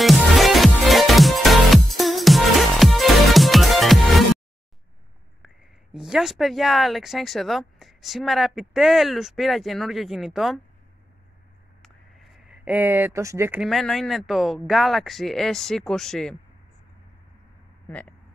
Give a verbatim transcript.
Γεια σας παιδιά, Αλεξάνδρης εδώ. Σήμερα επιτέλους πήρα καινούριο κινητό. ε, Το συγκεκριμένο είναι το Galaxy ες είκοσι. Ναι,